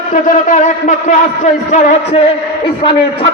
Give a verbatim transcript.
জনতার একমাত্র আশ্রয়স্থল হচ্ছে ইসলামী